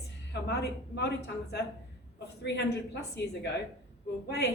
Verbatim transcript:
How Māori, Māori tangata of three hundred plus years ago were way